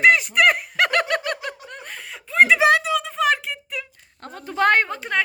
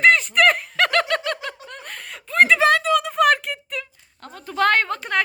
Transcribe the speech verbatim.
işte. Buydu, ben de onu fark ettim. Ama Dubai bakın arkadaşlar.